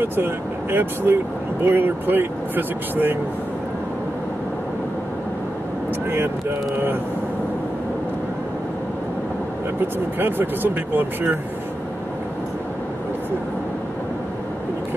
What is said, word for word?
It's an absolute boilerplate physics thing, and uh, that puts them in conflict with some people, I'm sure.